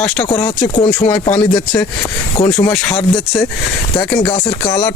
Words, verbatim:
চাষটা করা হচ্ছে, কোন সময় পানি দিচ্ছে, কোন সময় সার দিচ্ছে। দেখেন গাছের কালার